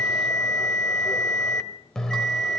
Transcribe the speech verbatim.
(no speech)